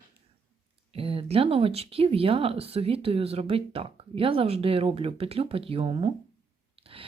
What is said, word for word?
Для новачків я совітую зробити так. Я завжди роблю петлю підйому